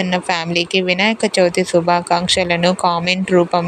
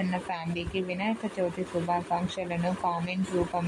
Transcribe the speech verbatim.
ఉన్న ఫ్యామిలీకి వినాయక చవితి శుభాకాంక్షలను కామెంట్ రూపంలో